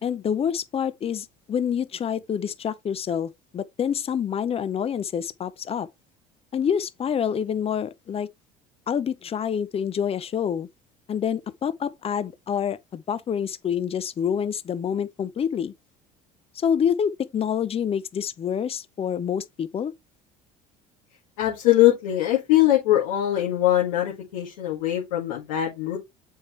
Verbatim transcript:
And the worst part is when you try to distract yourself, but then some minor annoyances pops up, and you spiral even more. Like I'll be trying to enjoy a show, and then a pop-up ad or a buffering screen just ruins the moment completely. So do you think technology makes this worse for most people? Absolutely. I feel like we're all in one notification away from a bad mood